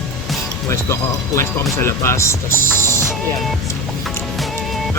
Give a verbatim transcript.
Uwes ko, uwes ko kami sa labas. Tapos, ayan.